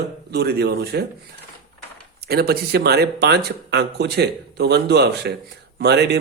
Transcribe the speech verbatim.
દોરી દેવાનું છે. એના પછી છે મારે પાંચ આંખો છે તો વંદો આવશે. મારે બે